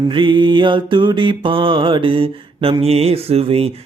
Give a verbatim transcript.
நன்றியால் துதிபாடு நம் இயேசுவை